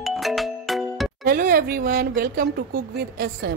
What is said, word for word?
Hello everyone, welcome to Cook with S M.